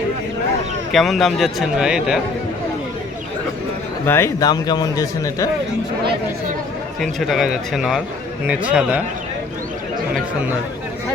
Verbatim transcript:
কেমন দাম যাচ্ছেন ভাই এটা? ভাই দাম কেমন যাচ্ছেন এটা? তিনশো টাকা যাচ্ছে নর, নেট সাদা, অনেক সুন্দর।